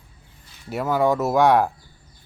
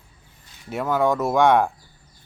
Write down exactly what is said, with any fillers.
เดี๋ยวมารอดูว่า